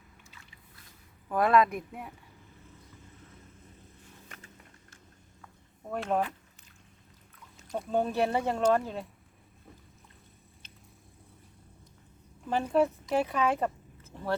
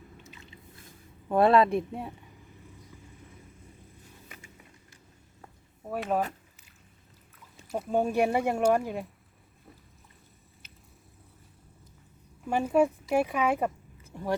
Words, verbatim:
หัวลาดิบเนี่ยโอ้ยร้อนหกโมงเย็นแล้วยังร้อนอยู่เลยมันก็คล้ายๆกับหัว